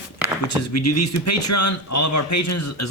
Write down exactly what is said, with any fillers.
which is we do these through Patreon. All of our patrons, as